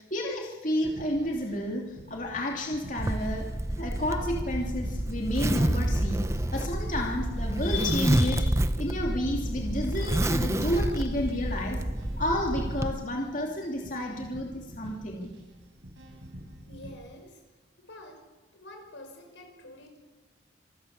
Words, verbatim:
Even if we feel invisible, our actions carry uh, consequences we may never see. But sometimes the world changes in your ways with dozens you don't even realize, all because one person decided to do this something. Yes, but one person can truly